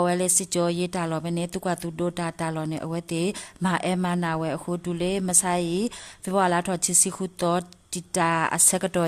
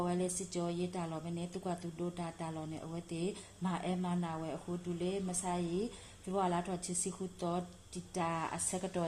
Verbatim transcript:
ဝဲလေးစစ်ကြောရေးတာလောပဲနဲ့သူကသူဒိုတာတာလောနဲ့အဝဲတေမာအဲမနာဝဲအခုဒူလေးမဆိုင်ဖေဘော်လာထော်ချီစီခုတော့တီတာအဆက်ကတော့